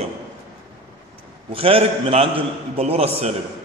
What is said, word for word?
وخارج من عند البلورة السالبة.